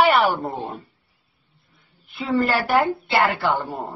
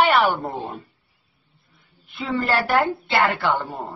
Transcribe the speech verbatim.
Ay almon. Cümleden gər qalmon.